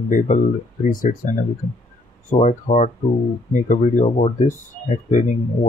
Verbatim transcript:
label resets and everything. So I thought to make a video about this, explaining what